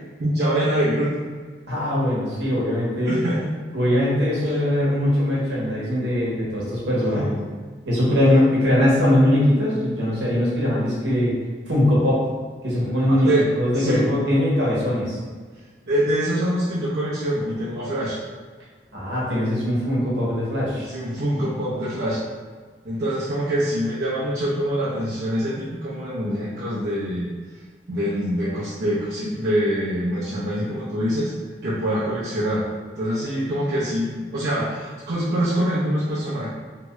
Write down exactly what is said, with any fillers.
Ya voy a la Groot. Ah, bueno, sí, obviamente, obviamente suele haber mucho merchandising de, de todos estos personajes. Eso crearon, crearon hasta unos muñequitos, yo no sé, hay unos que llaman es que Funko Pop, que son como unos Ah, de, muñequitos de sí, cuerpo pequeño y cabezones. de, de esos son los que yo colecciono y tengo a Flash. Ah, tienes es un Funko Pop de Flash. Sí, un Funko Pop de Flash. Entonces, como que sí me llama mucho como la atención ese tipo como de muñecos, de, del- de, cos- de, cosi- de merchandising, como tú dices, que pueda coleccionar. Entonces, sí, como que sí. O sea, cos- pero escoge algunos personajes.